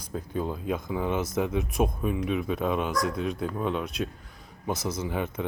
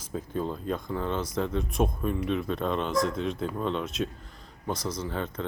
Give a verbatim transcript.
prospekt yola yaxın ərazidədir. Çox hündür bir ərazidir. Demək olar ki, Masazın hər tərəfi